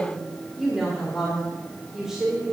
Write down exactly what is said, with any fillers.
You know how long you should be.